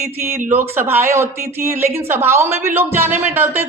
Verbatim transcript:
थी, लोक सभाएं होती थी, लेकिन सभाओं में भी लोग जाने में डरते